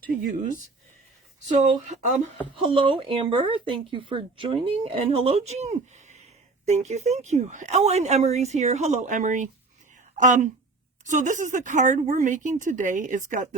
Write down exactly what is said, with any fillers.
to use. So, um, hello, Amber. Thank you for joining. And hello, Jean. Thank you, thank you. Oh, and Emery's here. Hello, Emery. Um, so this is the card we're making today. It's got the